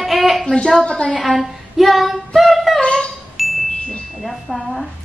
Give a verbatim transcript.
E menjawab pertanyaan yang terakhir. Ada apa?